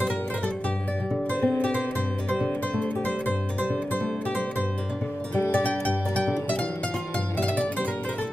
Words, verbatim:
(no speech)